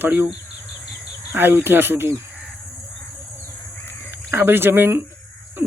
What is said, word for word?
ફળિયું આવ્યું ત્યાં સુધી આ બધી જમીન